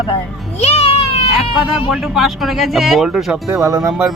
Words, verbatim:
এক কথা বল্টু পাস করে গেছে। বল্টু সবথেকে ভালো নাম্বার